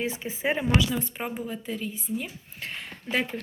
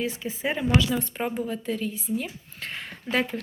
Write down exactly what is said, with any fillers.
Сири можна спробувати різні. Декілька